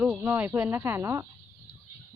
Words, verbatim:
ลูกน้อยเพิ่นนะคะเนาะ